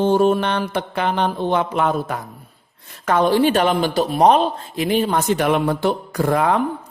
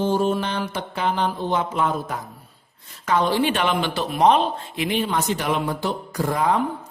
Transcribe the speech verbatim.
penurunan tekanan uap larutan. Kalau ini dalam bentuk mol, ini masih dalam bentuk gram